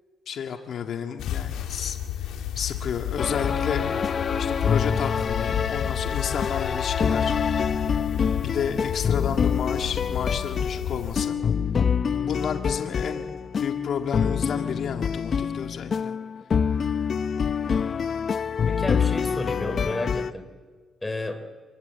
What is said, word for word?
şey yapmıyor benim yani, sıkıyor. Özellikle işte proje takvimi, ondan sonra insanlarla ilişkiler, bir de ekstradan da maaş, maaşların düşük olması. Bunlar bizim en büyük problemimizden biri yani, otomotivde özellikle. Peki bir şey sorayım ya, merak ettim. Ee,